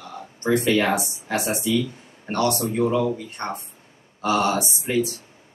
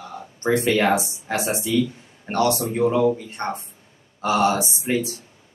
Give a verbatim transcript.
uh, briefly as S S D, and also YOLO we have uh, split